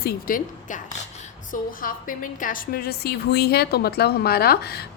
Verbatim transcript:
Received in cash. So half payment cash में receive हुई है तो मतलब हमारा